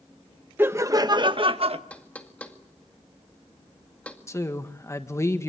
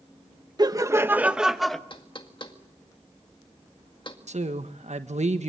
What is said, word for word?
Sue, I believe